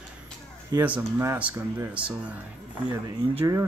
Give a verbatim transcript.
He has a mask on there, so he had an injury or